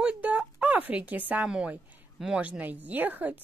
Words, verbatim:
Хоть до Африки самой можно ехать